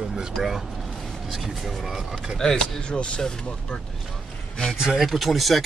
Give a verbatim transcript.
Doing this, bro. Just keep filming. I'll, I'll cut. Hey, it's Israel's seventh month birthday, dog. It's uh, April twenty-second.